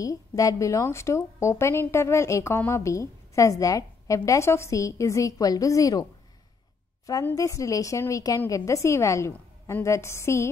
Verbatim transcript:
that belongs to open interval a comma b such that f dash of c is equal to zero. From this relation we can get the c value, and that c